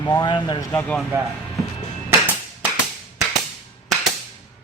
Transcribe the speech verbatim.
More in, there's no going back.